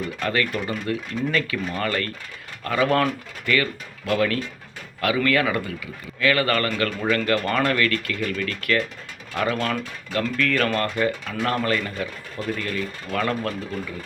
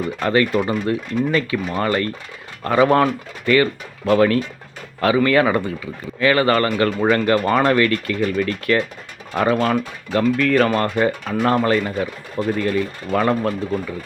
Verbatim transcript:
அதைத் தொடர்ந்து இன்னைக்கு மாலை அரவான் தேர் பவனி அருமையாக நடந்துக்கிட்டு இருக்கு. மேளதாளங்கள் முழங்க, வான வேடிக்கைகள் வெடிக்க அரவான் கம்பீரமாக அண்ணாமலை நகர் பகுதிகளில் வலம் வந்து கொண்டிருக்கு.